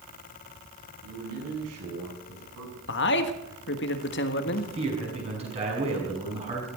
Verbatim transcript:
You were given shore. Five? Repeated the Tin Woodman. Fear had begun to die away a little in the heart